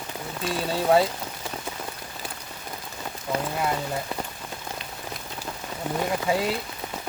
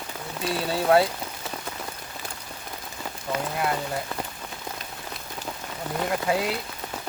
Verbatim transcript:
พื้นที่นี้ไว้ตรงง่ายๆนี่แหละวันนี้ก็ใช้